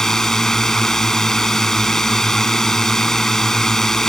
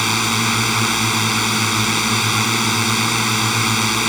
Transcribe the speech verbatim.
(no speech)